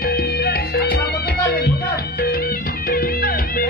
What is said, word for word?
(no speech)